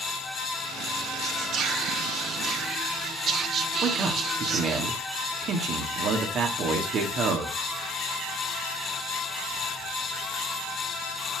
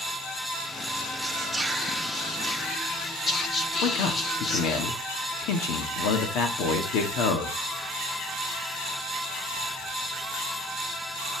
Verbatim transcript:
Wake up, he commanded, pinching one of the fat boy's big toes.